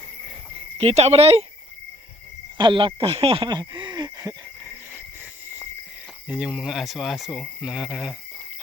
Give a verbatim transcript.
Kita ba rin? Alak ka. Yan yung mga aso-aso na